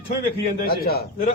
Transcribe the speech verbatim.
ਇੱਥੋਂ ਹੀ ਵੇਖੀ ਜਾਂਦਾ ਜੀ।